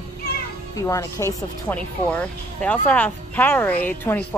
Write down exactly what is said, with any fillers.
if you want a case of twenty-four. They also have Powerade twenty-four